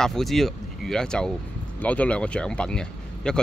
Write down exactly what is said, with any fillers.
甲虎之餘咧就攞咗兩個獎品嘅。